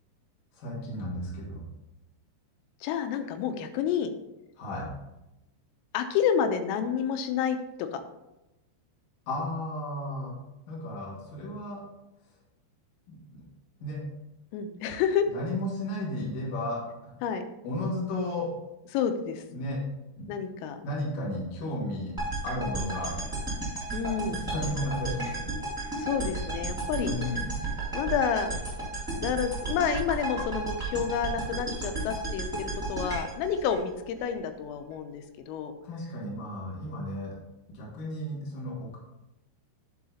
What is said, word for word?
最近なんですけど。じゃあ、なんかもう逆にはい。飽きるまで何にもしないとか。ああ、だからそれは、ね、うん。何もしないでいれば、はい。おのずと、そうです。ね、何か。何かに興味あるのがうん。伝わりそうな気がします。そうですね、やっぱり、うん。まだ、だるまあ、今でもその目標がなくなっちゃったって言ってることは、何かを見つけたいんだとは思うんですけど。確かにまあ、今ね、逆にそのほか